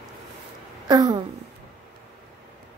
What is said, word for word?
Um,